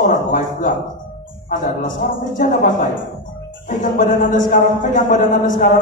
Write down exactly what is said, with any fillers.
Orang lifeguard. Anda adalah seorang penjaga pantai. Pegang badan Anda sekarang, pegang badan Anda sekarang.